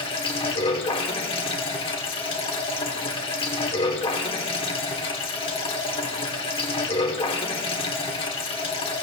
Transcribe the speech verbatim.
(no speech)